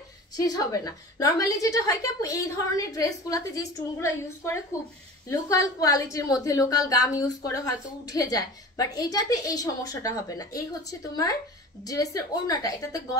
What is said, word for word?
শেষ হবে না। নরমালি যেটা হয় কি আপু এই ধরনের ড্রেসগুলোতে যে স্টোনগুলো ইউজ করে খুব লোকাল কোয়ালিটির মধ্যে লোকাল গাম ইউজ করে হয়তো উঠে যায়, বাট এইটাতে এই সমস্যাটা হবে না। এই হচ্ছে তোমার ড্রেসের ওড়নাটা, এটাতে